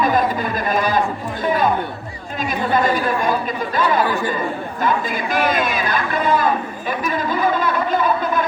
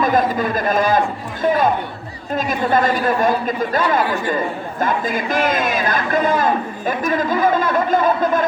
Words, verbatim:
তিনি কিন্তু চালাই দিল বল কিন্তু দেওয়া হচ্ছে চার থেকে তিন আক্রমণ একদিনের দুর্ঘটনা ঘটলে হতে পারে।